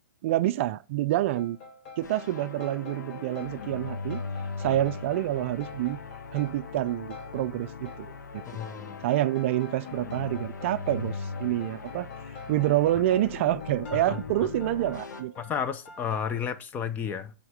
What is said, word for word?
Nggak bisa, jangan. Kita sudah terlanjur berjalan sekian hari, sayang sekali kalau harus dihentikan progres itu. Gitu. Sayang udah invest berapa hari kan, capek bos ini ya apa withdrawalnya ini capek. Ya terusin aja lah. Gitu. Masa harus uh, relapse lagi ya?